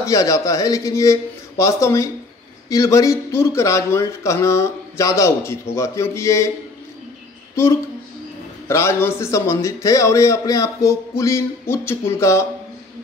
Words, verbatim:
दिया जाता है, लेकिन ये वास्तव में इल्बरी तुर्क राजवंश कहना ज़्यादा उचित होगा, क्योंकि ये तुर्क राजवंश से संबंधित थे और ये अपने आप को कुलीन उच्च कुल का